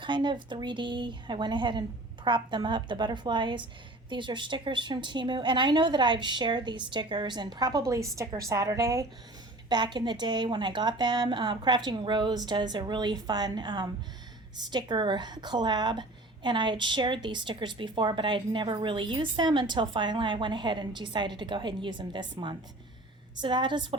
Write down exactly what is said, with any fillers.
kind of three D. I went ahead and propped them up, the butterflies. These are stickers from Temu, and I know that I've shared these stickers in probably Sticker Saturday back in the day when I got them. Um, Crafting Rose does a really fun um, sticker collab, and I had shared these stickers before, but I had never really used them until finally I went ahead and decided to go ahead and use them this month. So that is what